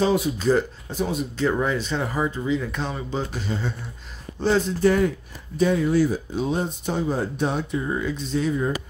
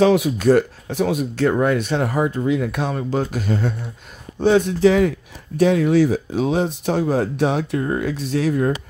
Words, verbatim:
Someone should get. Someone should get right. It's kind of hard to read in a comic book. Let's Danny, Danny, leave it. Let's talk about Doctor Xavier.